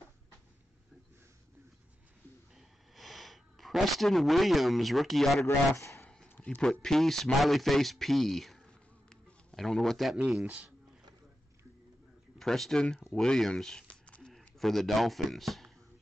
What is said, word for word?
Preston Williams, rookie autograph. He put P, smiley face, P. I don't know what that means. Preston Williams for the Dolphins.